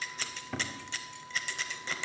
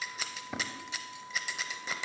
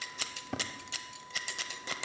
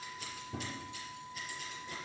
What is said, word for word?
(no speech)